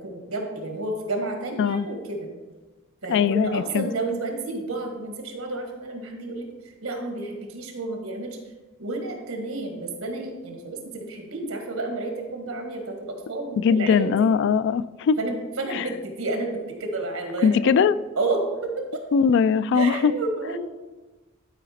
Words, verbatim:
وجم يعني هو في جامعة تانية آه. وكده، أيوه، فكنا أيوه أصلًا فهمتِك. لو هنسيب بعض ما نسيبش بعض، وعارفة بقى لمّا حد يقول لِك لأ هو ما بيحبكيش، هو ما بيعملش، وأنا تمام، بس أنا إيه، يعني خلاص أنتِ بتحبيه، أنتِ عارفة بقى مراية الحب عميا بتاعة الأطفال، جدًا، العيال دي، آه، آه، آه. فأنا فأنا البت دي، أنا كنت كده بقى الله كنتِ يرحمه، كده؟ آه. الله يرحمه.